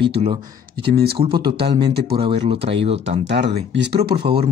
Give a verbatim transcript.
capítulo y que me disculpo totalmente por haberlo traído tan tarde. Y espero por favor